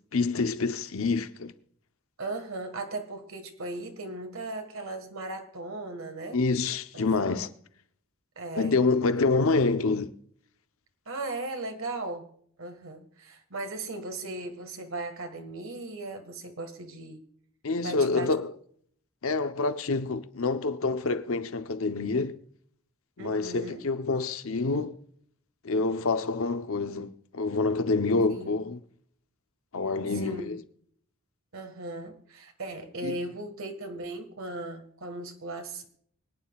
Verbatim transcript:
pista específica. Aham, até porque, tipo, aí tem muita aquelas maratonas, né? Isso, demais. Vai ter É. um, vai ter uma amanhã, inclusive. Ah, é legal. Aham. Mas assim, você você vai à academia, você gosta de Isso, eu eu praticar? tô. É, eu pratico. Não tô tão frequente na academia, mas sempre que Uhum. eu consigo, eu faço alguma coisa. Eu vou na academia ou eu Sim, corro ao ar livre sim. mesmo. Aham. É, é, E eu voltei também com a, com a musculação.